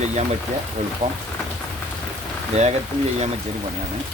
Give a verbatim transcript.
ചെയ്യാൻ പറ്റിയ എളുപ്പം വേഗത്തിൽ ചെയ്യാൻ പറ്റിയൊരു പണിയാണ്.